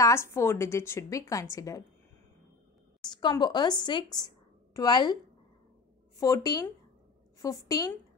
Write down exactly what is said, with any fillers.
last four digits should be considered. Next combo is six, twelve, fourteen, fifteen,